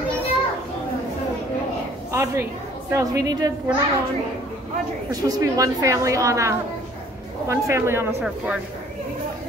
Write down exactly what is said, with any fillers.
Audrey, girls, we need to, we're not on. We're supposed to be one family on a, one family on a surfboard.